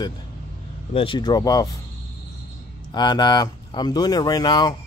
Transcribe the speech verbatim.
And then she drop off, and uh, I'm doing it right now.